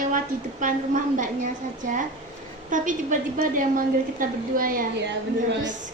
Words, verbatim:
lewat di depan rumah mbaknya saja, tapi tiba-tiba ada yang manggil kita berdua ya. Iya benar banget.